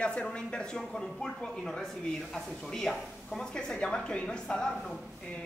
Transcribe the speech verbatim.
hacer una inversión con un pulpo y no recibir asesoría. ¿Cómo es que se llama el que vino a instalarlo? Eh,